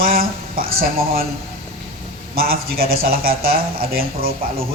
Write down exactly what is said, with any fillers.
Pak, saya mohon maaf jika ada salah kata, ada yang perlu Pak Luhut